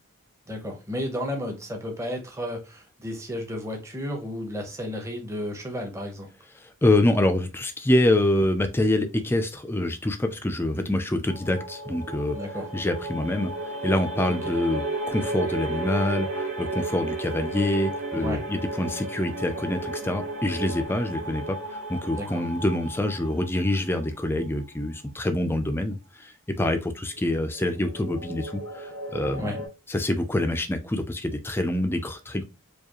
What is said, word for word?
D'accord. Mais dans la mode, ça peut pas être, heu, des sièges de voiture ou de la sellerie de cheval, par exemple? Heu, non, alors, tout ce qui est, heu, matériel équestre, heu, j'y touche pas parce que je en fait, moi, je suis autodidacte, donc heu, D'accord. j'ai appris moi-même et là, on parle de confort de l'animal, heu, confort du cavalier, heu, Ouais. il y a des points de sécurité à connaître et cetera et je les ai pas, je les connais pas, donc heu, quand on D'accord. me demande ça, je redirige vers des collègues, heu, qui eux, sont très bons dans le domaine et pareil pour tout ce qui est, heu, sellerie automobile et tout, hem, Ouais. ça, c'est beaucoup à la machine à coudre parce qu'il y a des très longues des cr très